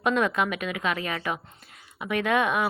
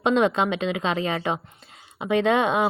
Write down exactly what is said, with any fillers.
പെട്ടെന്ന് വെക്കാൻ പറ്റുന്നൊരു കറിയാട്ടോ. അപ്പോൾ ഇത്